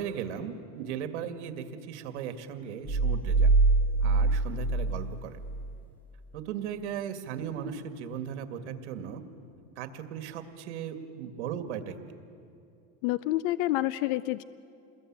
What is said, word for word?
জেলে গেলাম। জেলে পাড়ে গিয়ে দেখেছি সবাই একসঙ্গে সমুদ্রে যান আর সন্ধ্যায় তারা গল্প করে। নতুন জায়গায় স্থানীয় মানুষের জীবনধারা বোঝার জন্য কার্যকরী সবচেয়ে বড় উপায়টা কি? নতুন জায়গায় মানুষের এই যে